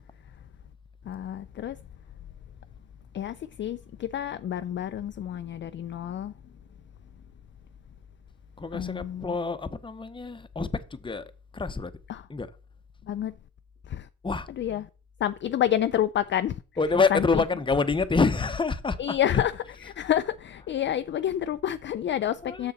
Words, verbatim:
uh, terus ya asik sih, kita bareng-bareng semuanya dari nol. Kalau nggak salah hmm. apa namanya ospek juga keras berarti? Oh, enggak? Banget. Wah. Aduh ya, sampai itu bagian yang terlupakan. Oh, itu bagian terlupakan, nggak mau diinget ya? Iya, iya itu bagian terlupakan. Iya ada ospeknya.